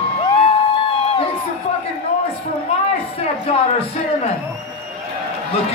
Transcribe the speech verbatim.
Make some fucking noise for my stepdaughter, Cinnamon.